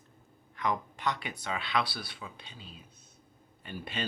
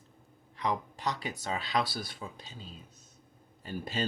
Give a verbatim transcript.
How pockets are houses for pennies, and pens